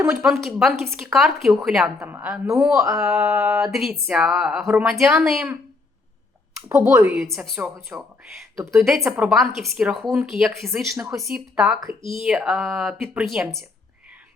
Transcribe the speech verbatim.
Банки, банківські картки ухилянтам. Ну, дивіться, громадяни побоюються всього цього. Тобто йдеться про банківські рахунки як фізичних осіб, так і підприємців.